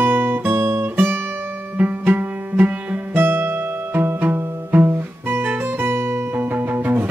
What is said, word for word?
(no speech)